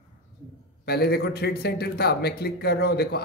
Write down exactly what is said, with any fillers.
पहले देखो trade centre था, अब मैं क्लिक कर रहा हूँ, देखो